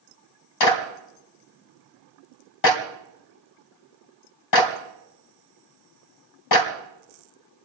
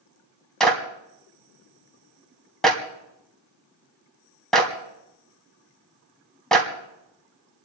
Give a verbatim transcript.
(no speech)